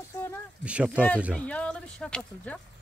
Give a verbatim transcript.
Sonra bir şap atacağım. Yağlı bir şap atılacak.